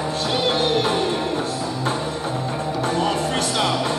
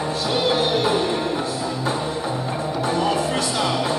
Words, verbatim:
Cheese. All freestyle.